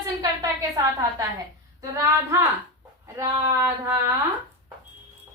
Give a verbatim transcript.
कर्ता के साथ आता है। तो राधा, राधा